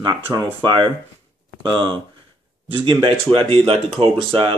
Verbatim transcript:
Nocturnal Fire. Uh, just getting back to it, I did like the Cobra side.